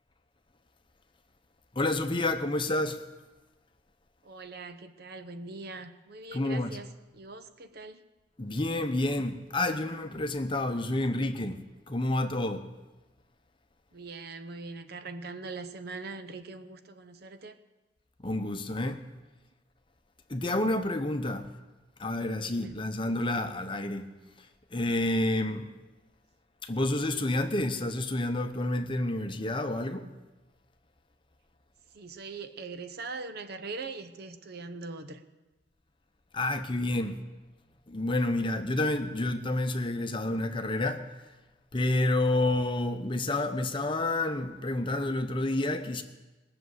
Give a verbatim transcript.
Hola Sofía, ¿cómo estás? Hola, ¿qué tal? Buen día. Muy bien, ¿Cómo vas? gracias. ¿Y vos qué tal? Bien, bien. Ah, yo no me he presentado, yo soy Enrique. ¿Cómo va todo? Bien, muy bien. Acá arrancando la semana. Enrique, un gusto conocerte. Un gusto, ¿eh? Te hago una pregunta, a ver, así, Dime. lanzándola al aire. Eh, ¿Vos sos estudiante? ¿Estás estudiando actualmente en universidad o algo? Sí, soy egresada de una carrera y estoy estudiando otra. Ah, qué bien. Bueno, mira, yo también, yo también soy egresado de una carrera, pero me, estaba- me estaban preguntando el otro día que